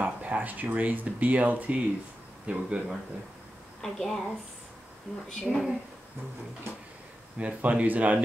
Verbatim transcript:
Uh, pasture-raised B L Ts. They were good, weren't they? I guess. I'm not sure. Mm-hmm. We had fun using our